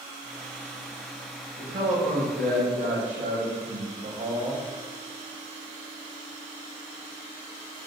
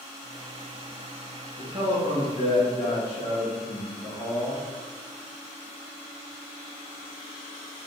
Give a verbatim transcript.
The telephone's dead, got shouted from the hall.